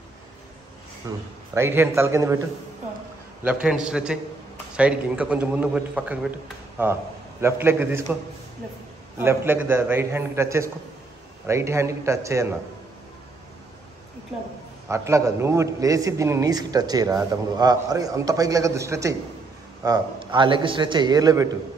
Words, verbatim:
Right hand తల కింద పెట్టు, లెఫ్ట్ హ్యాండ్ స్ట్రెచ్ చేయి సైడ్కి, ఇంకా కొంచెం ముందుకు పెట్టు, పక్కకు పెట్టు. లెఫ్ట్ లెగ్ తీసుకో, లెఫ్ట్ లెగ్ రైట్ హ్యాండ్కి టచ్ చేసుకో, రైట్ హ్యాండ్కి టచ్ చేయన్నా. అట్లా కాదు, నువ్వు లేచి దీన్ని నీస్కి టచ్ చేయరా తమ్ముడు. అరే అంత పైకి లెగ్ స్ట్రెచ్ అయ్యి, ఆ లెగ్ స్ట్రెచ్ అయ్యి, ఏర్లో పెట్టు.